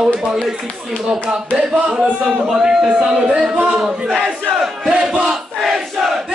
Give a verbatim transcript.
Urban Lake sixteen Roca. Beba! Vă lăsăm cu Patrick Tesalu. Beba! Beba! Beba!